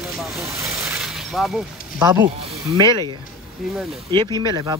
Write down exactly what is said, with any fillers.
बाबू बाबू बाबू mail है ये female है ये फीमेल है बाबू।